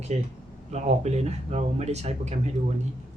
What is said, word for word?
โอเคเราออกไปเลยนะเราไม่ได้ใช้โปรแกรมให้ดูวันนี้